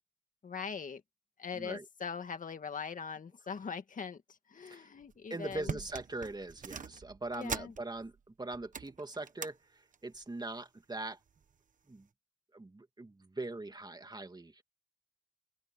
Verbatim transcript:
Right. It Right. is so heavily relied on, so I couldn't In the business even sector, it is, yes, uh, but on the Yeah. but on but on the people sector, it's not that v uh, v very high highly